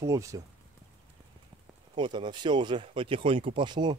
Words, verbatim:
Пошло все. Вот оно, все уже потихоньку пошло.